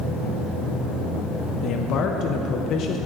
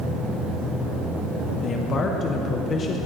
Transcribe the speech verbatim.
They embarked in a propitious